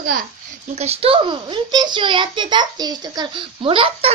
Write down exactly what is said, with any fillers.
が昔トーム運転手をやってたっていう人からもらった